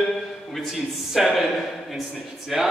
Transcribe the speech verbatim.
Und wir ziehen seven ins Nichts. Ja?